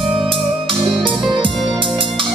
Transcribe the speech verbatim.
(no speech)